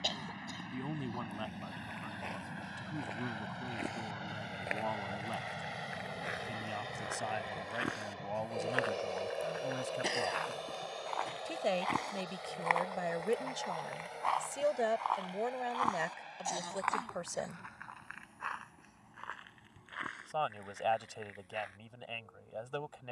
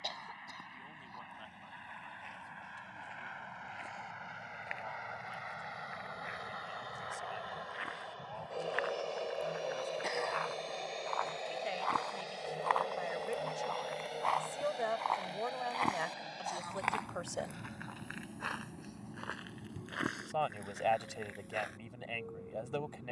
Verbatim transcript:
The only one left by the behind, to whose room the closed door led to the wall on the left. On the opposite side of the right wall wall was another door, always kept locked. Toothache may be cured by a written charm, sealed up and worn around the neck of the afflicted person. Sonia was agitated again, even angry, as though a canary